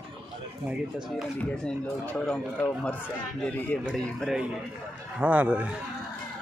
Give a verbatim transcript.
आगे तस्वीरें दिखे इन लोग छोरों को तो मर से मेरी ये बड़ी बड़ी है। हाँ भाई